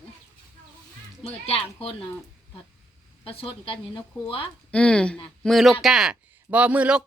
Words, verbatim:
มือจ้างคนน่ะประชดกันอยู่ในครัวอืมมือโลกกะบ่มือโลก